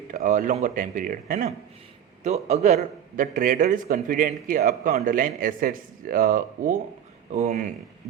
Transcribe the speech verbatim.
Longer time period, है ना। तो अगर द ट्रेडर इज़ कॉन्फिडेंट कि आपका अंडरलाइन एसेट्स वो